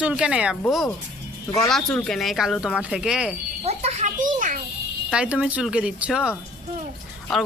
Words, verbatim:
চুলকে নেই আব্বু, গলা চুলকে নেই কালু তোমার থেকে, তাই তুমি চুলকে দিচ্ছ।